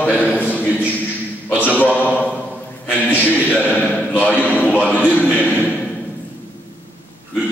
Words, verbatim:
Benim ufkuya düşmüş. Acaba endişe eden layık olabilir mi?